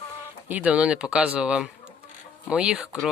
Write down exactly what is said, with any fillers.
І давно не показував вам моїх кроликів.